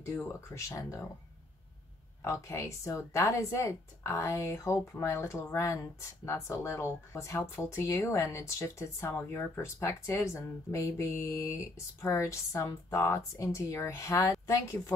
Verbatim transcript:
do a crescendo. Okay, so that is it. I hope my little rant, not so little, was helpful to you and it shifted some of your perspectives and maybe spurred some thoughts into your head. Thank you for